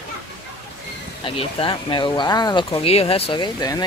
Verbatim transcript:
Aquí está, me van los coquillos eso, ¿ok? Te venden